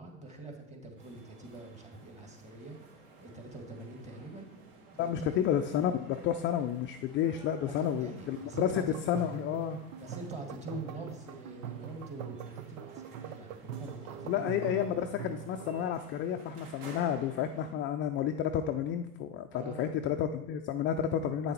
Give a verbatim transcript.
بخلافك انت بتقول الكتيبه مش عارف ايه العسكريه ال ثلاثة وثمانين تقريبا. لا مش كتيبه، ده الثانوي، ده بتوع ثانوي مش في الجيش، لا ده ثانوي مدرسه الثانوي. اه بس انتوا عطيتوهم نفس لا هي هي المدرسه كان اسمها الثانويه العسكريه، فاحنا سميناها دفعتنا احنا، انا مواليد ثلاثة وثمانين، فدفعتي ثلاثة وثمانين سميناها ثلاثة وثمانين